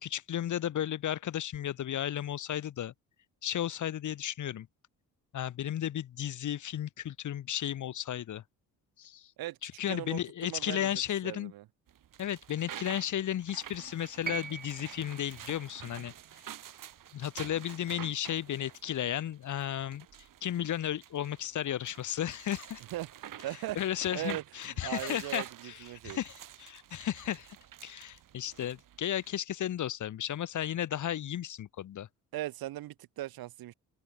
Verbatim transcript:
küçüklüğümde de böyle bir arkadaşım ya da bir ailem olsaydı da şey olsaydı diye düşünüyorum. Ha, benim de bir dizi, film kültürüm bir şeyim olsaydı. Evet, Çünkü küçükken hani onu beni oturtturma ben etkileyen de çok şeylerin, isterdim ya. evet beni etkileyen şeylerin hiçbirisi mesela bir dizi film değil biliyor musun? Hani hatırlayabildiğim en iyi şey beni etkileyen eee, Kim Milyoner Olmak İster yarışması. Öyle söyleyeyim. Evet. Ailece olarak izlediğim şey. İşte ya keşke senin de olsaymış ama sen yine daha iyi misin bu konuda? Evet, senden bir tık daha şanslıyım.